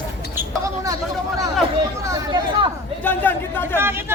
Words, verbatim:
Jangan, jangan kita jangan.